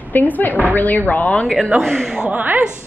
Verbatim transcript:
Things went really wrong in the wash.